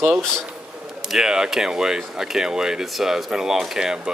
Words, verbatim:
Close? Yeah, I can't wait. I can't wait. It's uh, it's been a long camp, but